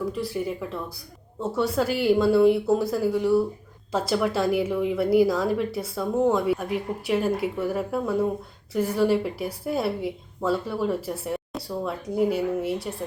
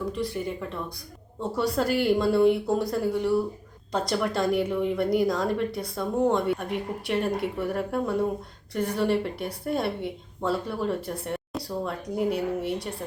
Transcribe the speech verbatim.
Welcome to Srirekha talks. ఒక్కోసారి మనం ఈ కొమ్ము శనగలు, పచ్చ బఠానీలు ఇవన్నీ నానబెట్టేస్తాము. అవి అవి కుక్ చేయడానికి కుదరక మనం ఫ్రిడ్జ్లోనే పెట్టేస్తే అవి మొలకలు కూడా వచ్చేస్తాయి. సో వాటిని నేను ఏం చేస్తాను,